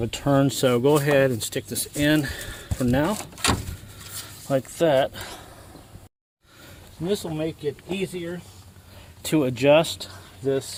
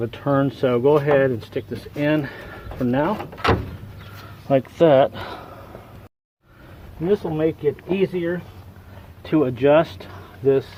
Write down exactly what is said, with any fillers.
a turn, so go ahead and stick this in for now like that, and this will make it easier to adjust this